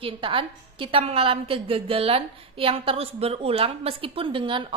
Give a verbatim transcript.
percintaan, kita mengalami kegagalan yang terus berulang meskipun dengan